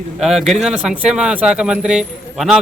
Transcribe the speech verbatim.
గిరిజన సంక్షేమ శాఖ మంత్రి వన